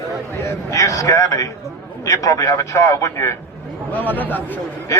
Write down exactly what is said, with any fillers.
You scare me. You'd probably have a child, wouldn't you? Well, I don't have children. Yeah.